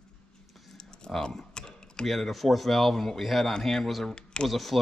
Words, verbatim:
Um, we added a fourth valve, and what we had on hand was a was a float.